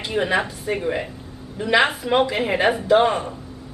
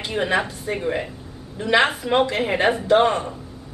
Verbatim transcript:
you and not the cigarette. Do not smoke in here. That's dumb.